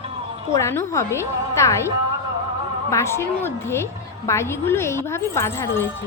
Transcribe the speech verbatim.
পোড়ানো হবে, তাই বাঁশের মধ্যে বাজিগুলো এইভাবে বাঁধা রয়েছে।